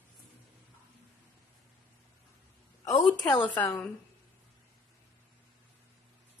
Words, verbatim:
Old telephone.